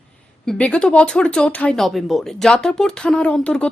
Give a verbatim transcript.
বিগত বছর চৌঠা নভেম্বর যাত্রাপুর থানার অন্তর্গত